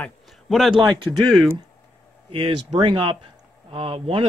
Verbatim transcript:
What I'd like to do is bring up uh, one of